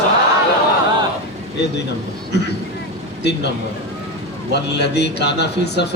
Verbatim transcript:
এই দুই নম্বর। তিন নম্বর, ওয়াল্লাযী কানা ফি সাফার